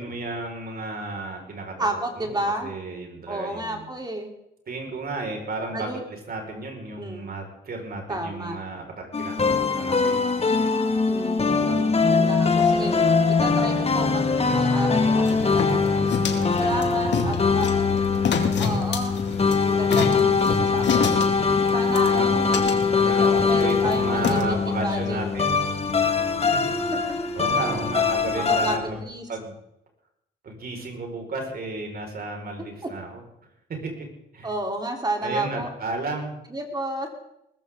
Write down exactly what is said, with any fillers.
Mo yang mga kinakatakutan Takot, 'di mo ba? kasi yung Oo nga driving po, eh. tingin ko nga, eh, parang bucket Lalo list natin yun yung hmm, ma-fear natin yung tama. mga kata kinakatakutan natin, eh. Hmm, yun na nga gusto ko, eh. I-ta-try ko po mag-aral ng maski. Salamat at ma oo, ganda ng usapan. Sana ay Pero meron okey tayong mga matitipid bakasyon budget. natin. Oo nga, oo nga sasabihin ko Oo, na lang bucket 'pag list. 'pag paggising ko bukas, eh, nasa Maldives na ako. Oo nga, sana nga Ayun na, po. paalam. Sige po.